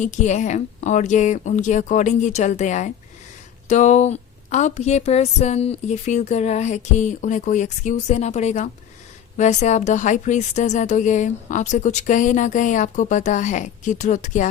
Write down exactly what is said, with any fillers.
किए हैं और ये उनके अकॉर्डिंग ही चलते आए। तो अब ये पर्सन ये फील कर रहा है कि उन्हें कोई एक्सक्यूज देना पड़ेगा। वैसे आप द हाई प्रीस्टेस हैं तो ये आपसे कुछ कहे ना कहे आपको पता है कि ट्रुथ क्या